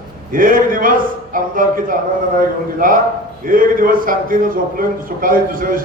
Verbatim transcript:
एक दिवस आमदारकीचा आनंद नाही घेऊन दिला. एक दिवस शांतीनं झोपलो, सकाळी दुसऱ्या